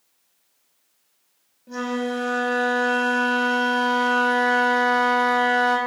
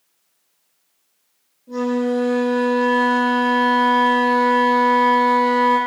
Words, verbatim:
(no speech)